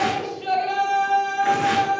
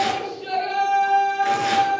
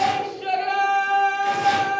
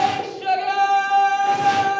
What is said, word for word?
Shalom